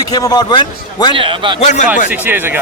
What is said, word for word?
Came about when? When? Yeah, about when, five, when, when? six years ago.